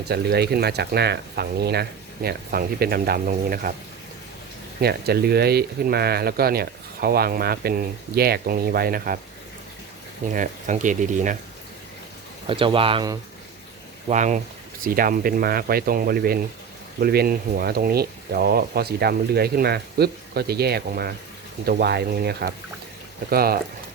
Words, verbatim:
จะเลื้อยขึ้นมาจากหน้าฝั่งนี้นะเนี่ยฝั่งที่เป็นดำๆตรงนี้นะครับเนี่ยจะเลื้อยขึ้นมาแล้วก็เนี่ยเขาวางมาร์กเป็นแยกตรงนี้ไว้นะครับนี่ฮะสังเกตดีๆนะเขาจะวางวางสีดำเป็นมาร์กไว้ตรงบริเวณบริเวณหัวตรงนี้เดี๋ยวพอสีดำเลื้อยขึ้นมาปุ๊บก็จะแยกออกมาเป็นตัว วาย ตรงนี้นะครับแล้วก็